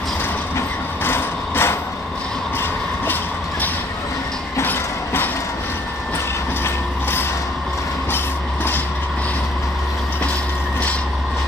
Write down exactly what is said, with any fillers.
(no speech)